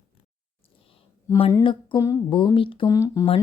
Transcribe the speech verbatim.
மண்ணுக்கும் பூமிக்கும் மண்